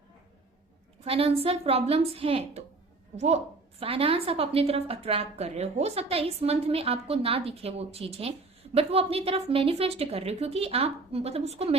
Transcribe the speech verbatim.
financial problems हैं तो वो फाइनेंस आप अपनी तरफ अट्रैक्ट कर रहे हो, हो सकता है इस मंथ में आपको ना दिखे वो चीजें, बट वो अपनी तरफ मैनिफेस्ट कर रहे हो, क्योंकि आप मतलब उसको